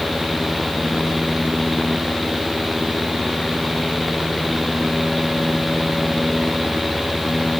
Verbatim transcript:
(no speech)